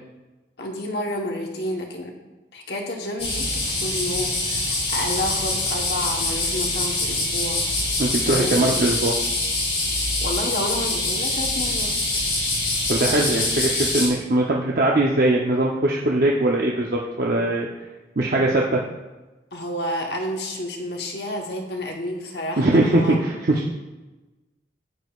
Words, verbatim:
دي مرة مرتين، لكن حكاية الجيم دي كل يوم، أقل أخد أربع مرات مثلا في الأسبوع. انت بتروحي كام مرة في الأسبوع؟ والله لو أنا مشغولة تلات مرات. طب ده حلو، يعني فكرة فكرة انك م- طب بتلعبي ازاي؟ نظام بوش بول ليج ولا ايه بالظبط؟ ولا مش حاجة ثابتة؟ هو أنا مش مش ماشياها زي البني آدمين بصراحة، هو